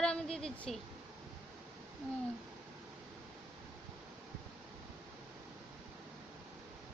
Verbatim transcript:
আমি দিয়ে দিচ্ছি। হুম